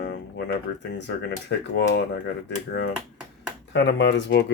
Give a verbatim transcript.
um, whenever things are going to take a while and I got to dig around. Kind of might as well go